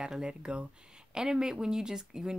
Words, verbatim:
gotta let it go. And it may, when you just when